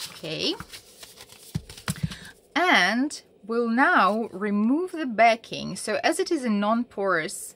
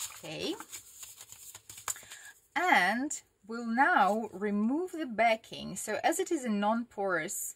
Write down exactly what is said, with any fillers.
Okay. And we'll now remove the backing. So as it is a non-porous